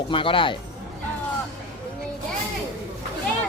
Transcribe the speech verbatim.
ออกมาก็ได้